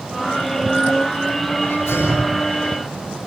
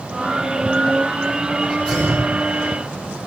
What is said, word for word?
(no speech)